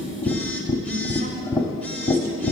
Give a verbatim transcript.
(no speech)